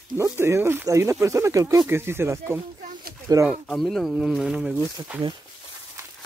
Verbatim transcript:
No te, hay una persona que creo que sí se las come. Pero a mí no, no, no me gusta comer.